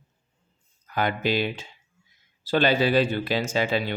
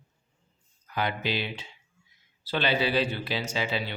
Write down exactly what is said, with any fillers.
heartbeat. So like that guys, you can set a new